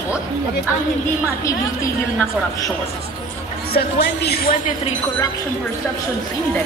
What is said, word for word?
ang hindi matigil-tigil na korupsyon. Sa twenty twenty-three Corruption Perceptions Index,